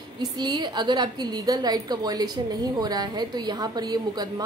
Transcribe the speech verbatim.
इसलिए अगर आपकी लीगल राइट का वॉयलेशन नहीं हो रहा है तो यहाँ पर ये मुकदमा